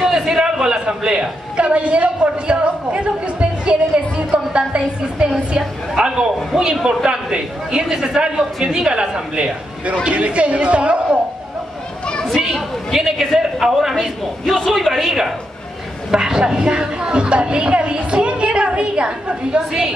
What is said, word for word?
Quiero decir algo a la asamblea. Caballero, por Dios, ¿qué es lo que usted quiere decir con tanta insistencia? Algo muy importante y es necesario que diga la asamblea. Pero tiene que ser está loco. Sí, tiene que ser ahora mismo. Yo soy Barriga. ¿Barriga? ¿Barriga dice? ¿Quién es Barriga? Sí.